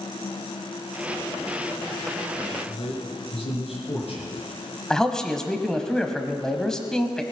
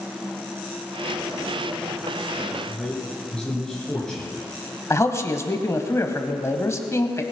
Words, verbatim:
I hope she is reaping the fruit of her good labors, being faithful.